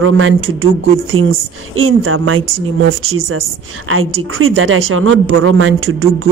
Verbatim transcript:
man to do good things in the mighty name of Jesus. I decree that I shall not borrow man to do good